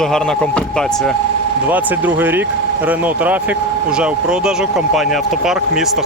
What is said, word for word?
Гарна комплектація. двадцять другий рік, Renault Trafic, уже у продажу, компанія Автопарк, місто